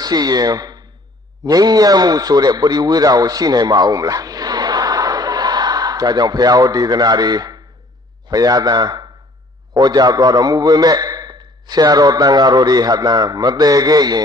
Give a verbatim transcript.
ရှိရင်ငြိမ်းချမ်းမှုဆိုတဲ့ပရိဝေဒကိုရှိနိုင်မအောင်မလားဒါကြောင့်ဘုရားဟောဒေသနာတွေဘုရားတန်ဟောကြားတော်မူပေမဲ့ဆရာတော်တန်ဃာတော်တွေဟာတန်မတည်ခဲ့ရင်